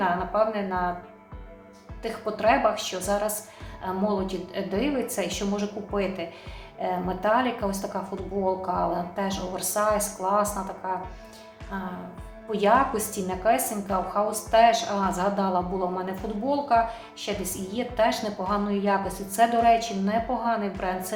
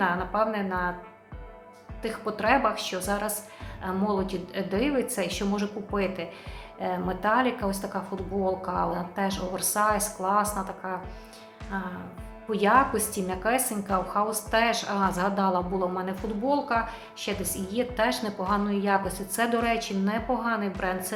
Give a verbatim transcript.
Напевне, на тих потребах, що зараз молоді дивиться і що може купити. Металіка, ось така футболка, але теж оверсайз, класна така по якості, м'якесенька. У Хаус теж, а, згадала, була в мене футболка, ще десь і є, теж непоганої якості. Це, до речі, непоганий бренд. Це